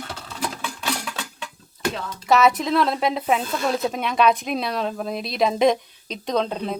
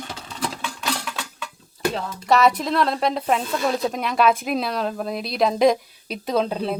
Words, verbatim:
കാച്ചിൽ എന്ന് പറഞ്ഞപ്പോൾ എൻ്റെ ഫ്രണ്ട്സൊക്കെ വിളിച്ചപ്പോൾ ഞാൻ കാച്ചിൽ ഇന്നെന്ന് പറഞ്ഞപ്പോൾ പറഞ്ഞു ഈ രണ്ട് വിത്ത് കൊണ്ടുവരണേ